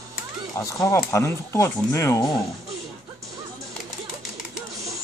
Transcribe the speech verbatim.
아스카가 반응 속도가 좋네요.